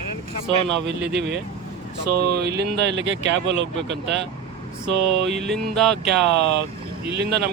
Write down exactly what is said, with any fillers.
So ನಾವು ಇಲ್ಲಿದ್ದೀವಿ. So ಇಲ್ಲಿಂದ ಇಲ್ಲಿಗೆ ಕ್ಯಾಬಲ್ಲಿ ಹೋಗ್ಬೇಕಂತೆ. ಸೊ ಇಲ್ಲಿಂದ ಕ್ಯಾ ಇಲ್ಲಿಂದ ನಮ್ಮ